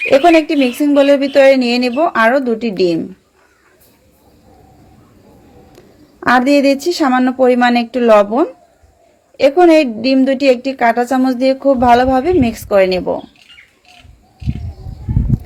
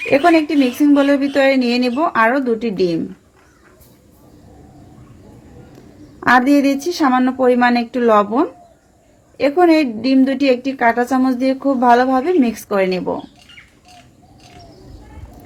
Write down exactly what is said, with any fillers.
এখন একটি মিক্সিং বোলের ভিতরে নিয়ে নেব আরো দুটি ডিম, আর দিয়ে দিচ্ছি সামান্য পরিমাণে একটু লবণ। এখন এই ডিম দুটি একটি কাঁটা চামচ দিয়ে খুব ভালোভাবে মিক্স করে নেব।